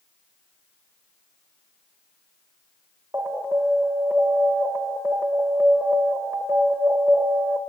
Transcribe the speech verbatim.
(no speech)